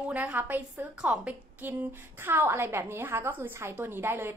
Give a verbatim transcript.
นะคะไปซื้อของไปกินข้าวอะไรแบบนี้นะคะก็คือใช้ตัวนี้ได้เลย